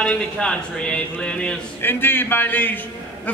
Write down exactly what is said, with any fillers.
the country, eh, Polonius? Indeed, my liege.